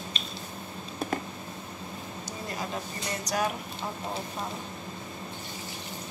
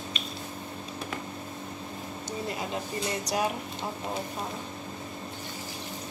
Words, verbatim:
Ini ada vinegar atau oval.